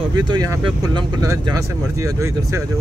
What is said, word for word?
अभी तो यहाँ पे खुल्लम खुल्ला है, जहाँ से मर्जी आ जाओ, इधर से आ जाओ।